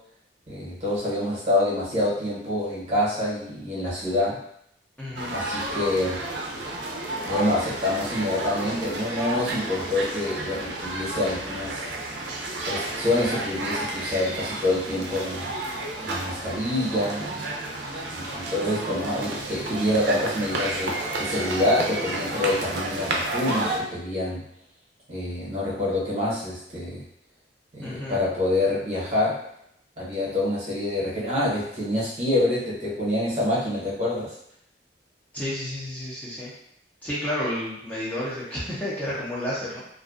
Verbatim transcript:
Eh, todos habíamos estado demasiado tiempo en casa y, y en la ciudad. Uh-huh. Así que, bueno, aceptamos inmediatamente. No, no nos importó que bueno, tuviese algunas restricciones o que hubiese que usar casi todo el tiempo la mascarilla. Entonces, bueno, que tuviera tantas medidas de, de seguridad, que por ejemplo también las vacunas, que pedían, eh, no recuerdo qué más, este, eh, uh-huh. para poder viajar. Había toda una serie de requerimientos. Ah, que tenías fiebre, te, te ponían esa máquina, ¿te acuerdas? Sí, sí, sí, sí, sí, sí. Sí, claro, el medidor ese que era como un láser, ¿no?